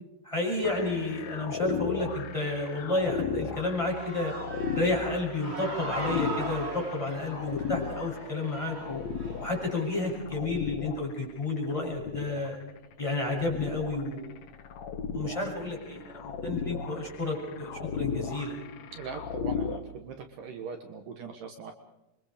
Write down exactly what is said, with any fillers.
حقيقي يعني أنا مش عارف أقول لك أنت والله حتى الكلام معاك كده ريّح قلبي وطبطب عليّا كده وطبطب على قلبي وارتحت أوي في الكلام معاك، و وحتى توجيهك الجميل اللي أنت وجهته لي ورأيك ده يعني عجبني أوي، و ومش عارف أقول لك إيه، أنا ممتن ليك وأشكرك شكرًا جزيلًا. العفو طبعًا، أنا في خدمتك في أي وقت وموجود هنا عشان أسمعك.